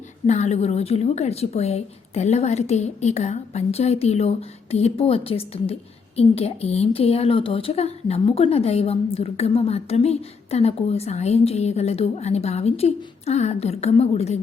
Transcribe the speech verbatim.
నాలుగు రోజులు గడిచిపోయాయి. తెల్లవారితే ఇక పంచాయతీలో తీర్పు వచ్చేస్తుంది. ఇంకా ఏం చేయాలో తోచగా నమ్ముకున్న దైవం దుర్గమ్మ మాత్రమే తనకు సాయం చేయగలదు అని భావించి ఆ దుర్గమ్మ గుడి దగ్గర